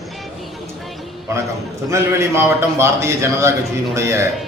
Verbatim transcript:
வணக்கம். திருநெல்வேலி மாவட்டம் பாரதிய ஜனதா கட்சியினுடைய